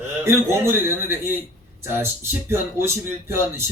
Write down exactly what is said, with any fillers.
이런 고물이 되는데 이 자 시편 오십일 편